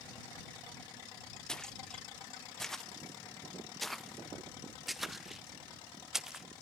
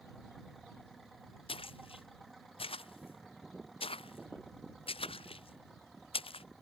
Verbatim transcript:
(no speech)